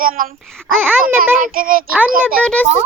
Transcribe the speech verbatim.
canım. Ay anne ben anne burası